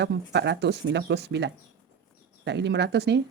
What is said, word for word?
empat ratus sembilan puluh sembilan. Dan lima ratus ni